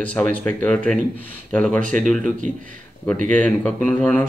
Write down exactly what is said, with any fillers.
sub ইন্সপেক্টৰৰ training তেওঁলোকৰ শেডিউলটো কি গতিকে এনেকুৱা কোনো ধৰণৰ